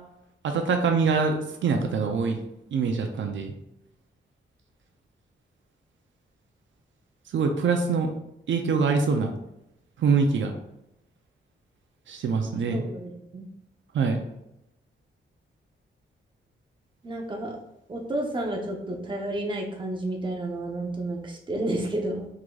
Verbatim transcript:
温かみが好きな方が多いイメージだったんで、すごいプラスの影響がありそうな雰囲気がしてますね。はい。なんかお父さんがちょっと頼りない感じみたいなのはなんとなく知ってるんですけど、